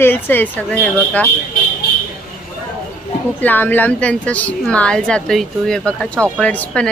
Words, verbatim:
सेलचं आहे सगळं. हे बघा खूप लांब लांब त्यांचा माल जातो इथून. हे बघा चॉकलेट्स पण